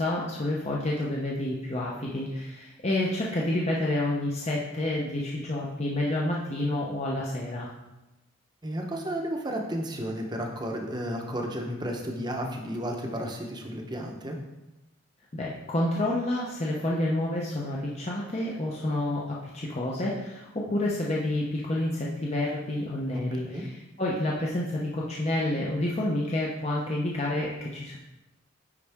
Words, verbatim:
sulle foglie dove vedi più afidi e cerca di ripetere ogni sette dieci giorni, meglio al mattino o alla sera. E a cosa devo fare attenzione per accor ehm, accorgermi presto di afidi o altri parassiti sulle piante? Beh, controlla se le foglie nuove sono arricciate o sono appiccicose, oppure se vedi piccoli insetti verdi o neri. Okay. Poi la presenza di coccinelle o di formiche può anche indicare che ci